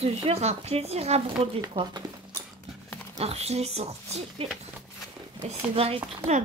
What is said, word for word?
Je te jure, un plaisir à broder, quoi. Alors, je l'ai sorti et c'est barré tout là.